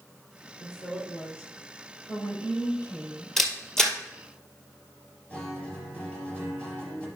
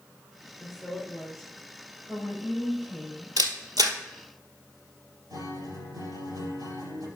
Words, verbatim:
And so it was. But when evening came,